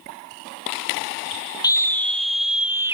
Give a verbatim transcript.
(no speech)